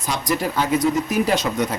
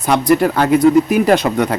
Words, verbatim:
সাবজেক্টের আগে যদি তিনটা শব্দ থাকে